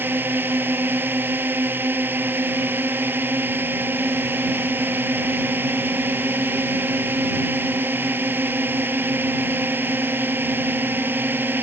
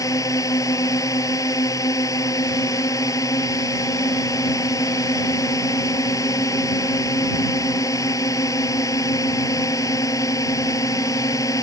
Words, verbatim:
(no speech)